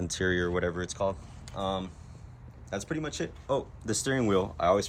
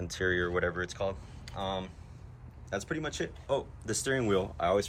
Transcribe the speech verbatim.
interior, whatever it's called. Um, that's pretty much it. Oh, the steering wheel. I always